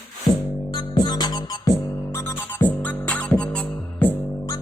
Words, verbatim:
(no speech)